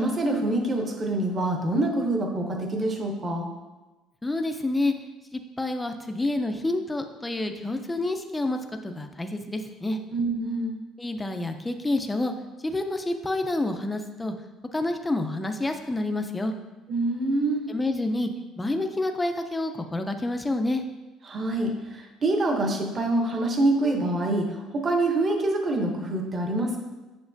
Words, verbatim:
話せる雰囲気を作るにはどんな工夫が効果的でしょうか？そうですね。失敗は次へのヒントという共通認識を持つことが大切ですね。うんうん。リーダーや経験者を自分の失敗談を話すと他の人も話しやすくなりますよ。うーん。責めずに前向きな声かけを心がけましょうね。はい。リーダーが失敗を話しにくい場合、他に雰囲気作りの工夫ってありますか？